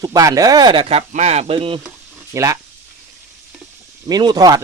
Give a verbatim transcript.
ทุกบ้านเด้อนะครับมาเบิ่งนี่ละเมนูทอด